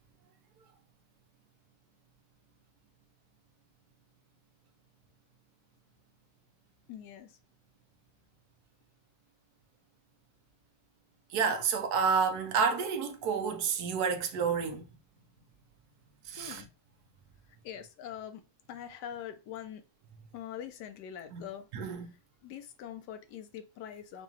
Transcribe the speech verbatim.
Yes. Yeah, so um, are there any codes you are exploring? Hmm. Yes. Um, I heard one uh, recently, like uh, discomfort is the price of